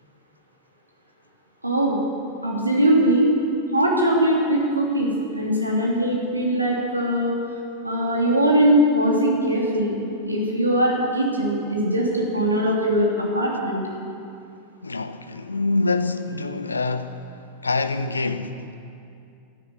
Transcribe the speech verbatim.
Oh, absolutely. Hot chocolate with cookies, and suddenly it feels like uh, uh, you are in cozy cafe. If your kitchen is just a corner of your apartment. Okay, mm, let's do a pairing game.